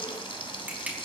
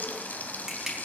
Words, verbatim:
(no speech)